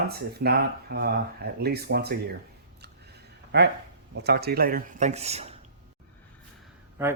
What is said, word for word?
if not uh, at least once a year. All right, we'll talk to you later. Thanks.